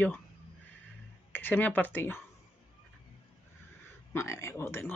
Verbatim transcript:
Que se me ha partido. Madre mía, cómo tengo.